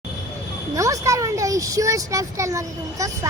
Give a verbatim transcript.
नमस्कार मंडळी, शिवश लाईफस्टाईल मध्ये तुमचं स्वागत.